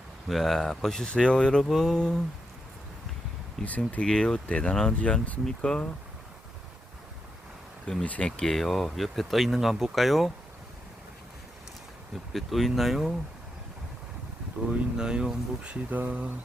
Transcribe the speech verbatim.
야, 보셨어요 여러분? 익생태계요 대단하지 않습니까? 그럼 이 새끼예요. 옆에 떠 있는 거 한번 볼까요? 옆에 또 있나요? 또 있나요? 한번 봅시다.